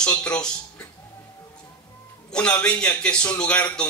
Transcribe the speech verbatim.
nosotros una viña que es un lugar donde